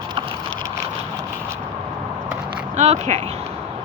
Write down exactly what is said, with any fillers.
Okay.